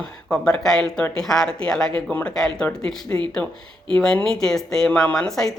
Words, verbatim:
కొబ్బరికాయలతోటి హారతి, అలాగే గుమ్మడికాయలతోటి దిష్టి తీయటం ఇవన్నీ చేస్తే మా మనసు అయితే